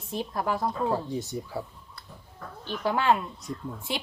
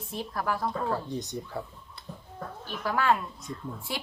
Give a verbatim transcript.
สิบค่ะบ่าวท้องพูนยี่สิบครับอีกประมาณสิบมื้อ